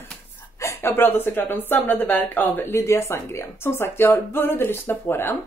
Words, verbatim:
Jag pratar såklart om Samlade verk av Lydia Sandgren. Som sagt, jag började lyssna på den